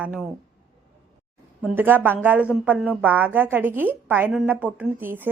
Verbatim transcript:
ముందుగా బంగాళదుంపలను బాగా కడిగి పైనున్న పొట్టును తీసే